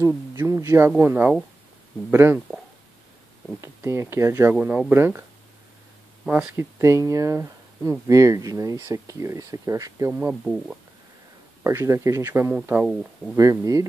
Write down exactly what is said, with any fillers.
de um diagonal branco, em que tem aqui a diagonal branca, mas que tenha um verde, né? Isso aqui, ó, isso aqui eu acho que é uma boa. A partir daqui a gente vai montar o, o vermelho.